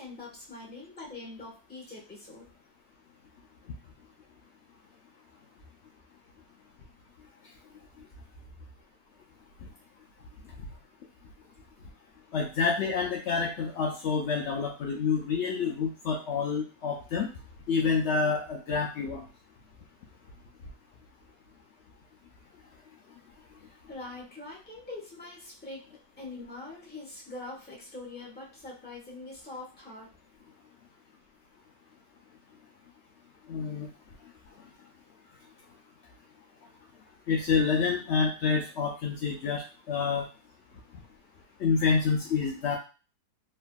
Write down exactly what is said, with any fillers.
end up smiling by the end of each episode. Exactly, and the characters are so well developed. You really root for all of them, even the uh, grumpy ones. Right, Roy Kent is my spirit animal. His gruff exterior but surprisingly soft heart. Mm, it's a legend, and trades options is just uh, inventions is that